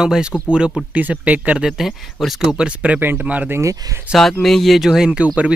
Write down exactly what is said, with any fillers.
भाई इसको पूरा पुट्टी से पैक कर देते हैं और इसके ऊपर स्प्रे पेंट मार देंगे। साथ में ये जो है इनके ऊपर भी